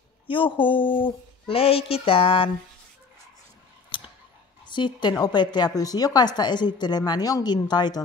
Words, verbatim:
Juhuu, leikitään. Sitten opettaja pyysi jokaista esittelemään jonkin taiton